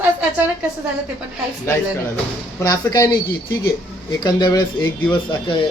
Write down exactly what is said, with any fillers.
अचानक कसं झालं ते पण काहीच कळलं नाही. पण असं काही नाही की ठीक आहे एखाद्या वेळेस एक दिवस